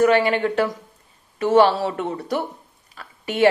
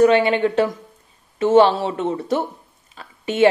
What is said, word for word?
Zero എങ്ങനെ കിട്ടും? To അങ്ങോട്ട് കൊടുത്തു, ടി